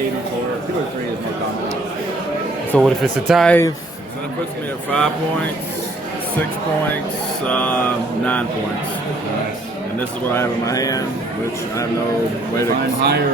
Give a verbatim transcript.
eighty-four. Two or three is more common. So what if it's a tie? So that puts me at five points, six points, uh, nine points. Nice. And this is what I have in my hand, which I have no way to find higher.